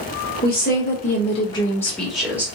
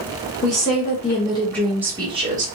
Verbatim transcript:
We say that the emitted dream speeches